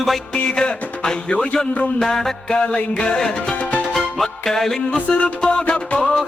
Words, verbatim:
வைத்தீக ஐயோ என்றும் நடக்கலைங்க மக்களின் உசுறு போக போக